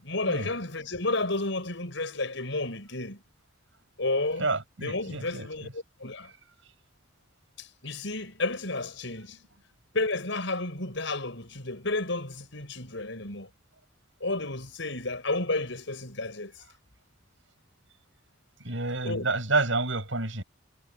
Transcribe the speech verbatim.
Mother, you can't differentiate. Mother doesn't want to even dress like a mom again, or Yeah. they want Yes. to Yes. dress even Yes. Yes. more younger. You see, everything has changed. Parents not having good dialogue with children. Parents don't discipline children anymore. All they will say is that I won't buy you the expensive gadgets. Yeah. Oh, That's that's their own way of punishing.